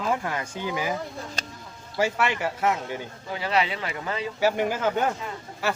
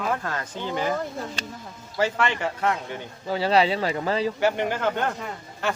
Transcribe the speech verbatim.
หาซีแม่ไวไฟกับข้างเดี๋ยวนี้เรายังไงยังหน่อยกับมาอยู่แป๊บนึงนะครับเด้อ